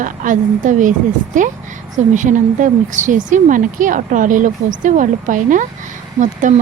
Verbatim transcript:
అదంతా వేసేస్తే so machine అంతా మిక్స్ చేసి మనకి ఆ ట్రాలీలో పోస్తే వాళ్ళు పైన మొత్తం